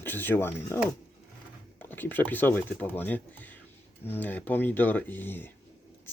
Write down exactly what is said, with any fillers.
czy z ziołami. No, taki przepisowy typowo, nie? Pomidor i